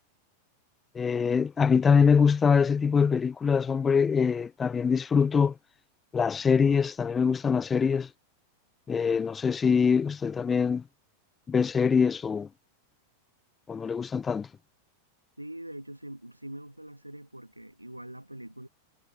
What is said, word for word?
Eh, a mí también me gusta ese tipo de películas, hombre. Eh, también disfruto las series, también me gustan las series. Eh, no sé si usted también ve series o, o no le gustan tanto. Sí, de hecho sí, sí me gustan las series porque igual la película.